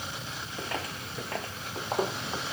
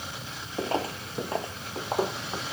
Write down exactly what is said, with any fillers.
(no speech)